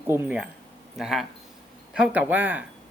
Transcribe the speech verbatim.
กลุ่มเนี่ยนะฮะเท่ากับว่า